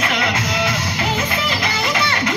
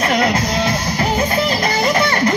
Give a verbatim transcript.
(no speech)